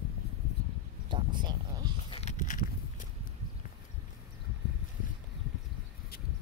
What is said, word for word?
เจาะแสง